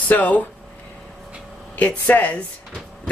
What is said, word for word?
So it says